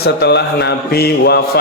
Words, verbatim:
setelah Nabi wafat.